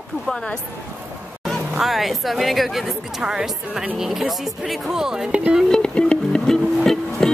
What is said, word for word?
poop on us. Alright, so I'm gonna go give this guitarist some money because she's pretty cool.